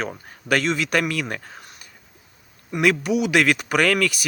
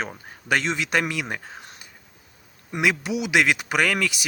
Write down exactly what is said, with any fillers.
даю вітаміни. Не буде від преміксів